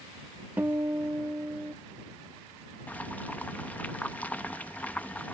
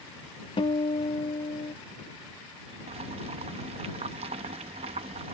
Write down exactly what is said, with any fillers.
(no speech)